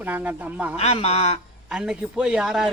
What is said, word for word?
நாங்க அந்த அம்மா ஆமா அன்னைக்கு போய் யாராரு